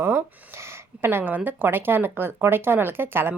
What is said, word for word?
இப்போ நாங்கள் வந்து கொடைக்கானலுக்கு கொடைக்கானலுக்கு கிளம்பி